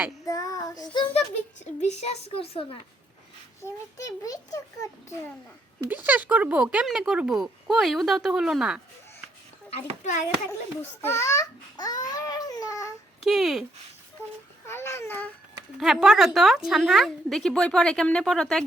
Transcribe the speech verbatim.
তুমি তো বিশ্বাস করছো না। বিশ্বাস করবো কেমনে করবো? কই উদাও তো হলো না। আর একটু আগে থাকলে বুঝতে। কি হ্যাঁ পড়ো তো ছানহা, দেখি বই পড়ে কেমনে পড়ো তো।